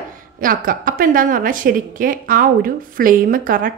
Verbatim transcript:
ആക്കുക. അപ്പോൾ എന്താണെന്ന് പറഞ്ഞാൽ ശരിക്കും ആ ഒരു ഫ്ലെയിം കറക്റ്റ്